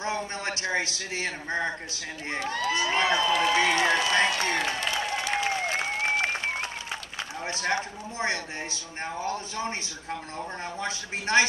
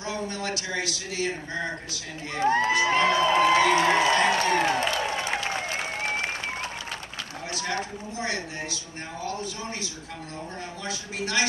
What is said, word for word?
Pro-military city in America, San Diego. It's wonderful to be here. Thank you. Now it's after Memorial Day, so now all the zonies are coming over, and I want you to be nice.